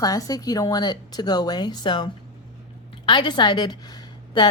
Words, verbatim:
classic. You don't want it to go away. So I decided that